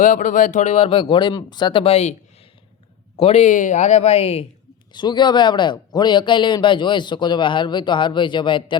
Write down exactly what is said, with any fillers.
હવે આપણે ભાઈ થોડી વાર ભાઈ ઘોડી સાથે ભાઈ ઘોડી હારે ભાઈ શું કહો ભાઈ આપણે ઘોડી હકાઈ લેવીને ભાઈ જોઈ શકો છો ભાઈ હારભાઈ તો હારભાઈ છે ભાઈ અત્યારે